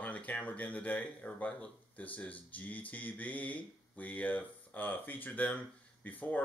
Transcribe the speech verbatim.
Behind the camera again today, everybody. Look, this is G T B. We have uh, featured them before.